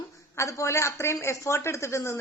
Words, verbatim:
അതുപോലെ അത്രയും എഫേർട്ട് എടുത്തിട്ട്